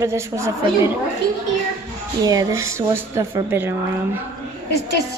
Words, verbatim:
This was a forbidden. Are you working here? Yeah, this was the forbidden room. Is this